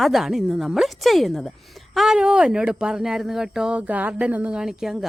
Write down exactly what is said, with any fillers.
അതാണ് ഇന്ന് നമ്മൾ ചെയ്യുന്നത്. ആരോ എന്നോട് പറഞ്ഞായിരുന്നു കേട്ടോ, ഗാർഡൻ ഒന്ന് കാണിക്കാം,